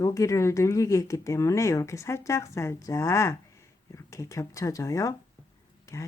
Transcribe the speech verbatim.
여기를 늘리게 했기 때문에 이렇게 살짝 살짝 이렇게 겹쳐져요. 이렇게